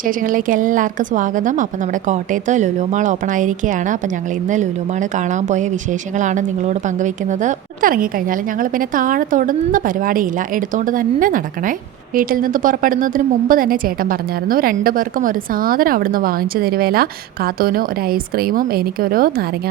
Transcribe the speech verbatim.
വിശേഷങ്ങളിലേക്ക് എല്ലാവർക്കും സ്വാഗതം. അപ്പോൾ നമ്മുടെ കോട്ടയത്ത് ലുലു മാൾ ഓപ്പൺ ആയിരിക്കുകയാണ്. അപ്പോൾ ഞങ്ങൾ ഇന്ന് ലുലു മാൾ കാണാൻ പോയ വിശേഷങ്ങളാണ് നിങ്ങളോട് പങ്കുവെക്കുന്നത്. ഇറങ്ങിക്കഴിഞ്ഞാൽ ഞങ്ങൾ പിന്നെ താഴെ തൊടുന്ന പരിപാടിയില്ല, എടുത്തുകൊണ്ട് തന്നെ നടക്കണേ. വീട്ടിൽ നിന്ന് പുറപ്പെടുന്നതിന് മുമ്പ് തന്നെ ചേട്ടൻ പറഞ്ഞായിരുന്നു രണ്ടു പേർക്കും ഒരു സാധനം അവിടുന്ന് വാങ്ങിച്ചു തരുവേല. കാത്തൂന് ഒരു ഐസ്ക്രീമും എനിക്കൊരു നാരങ്ങ